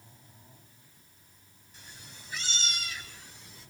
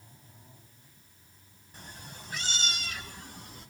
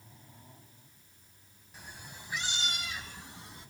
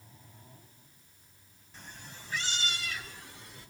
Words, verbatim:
(no speech)